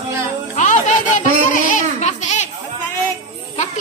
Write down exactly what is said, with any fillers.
Oh, pwede. Basta X. Basta X.